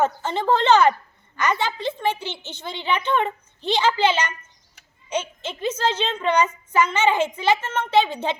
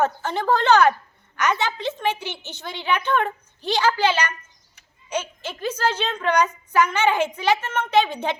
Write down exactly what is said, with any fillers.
अनुभवलो आहात. आज आपलीच मैत्रीण ईश्वरी राठोड ही आपल्याला एक एकवीसवा जीवन प्रवास सांगणार आहे. चला तर मग त्या विद्यार्थी